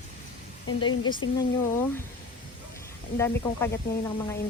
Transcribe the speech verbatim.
And ayun guys, tingnan nyo. Oh. Ang dami kong kagat ngayon ng mga